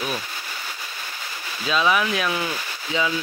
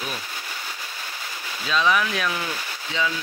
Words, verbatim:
Oh, jalan yang jalan